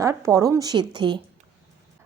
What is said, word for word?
আর পরম সিদ্ধি।